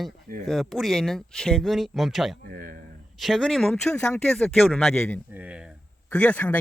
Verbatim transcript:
예. 그 뿌리에 있는 세근이 멈춰요. 예. 세근이 멈춘 상태에서 겨울을 맞이해야 됩니다. 예. 그게 상당히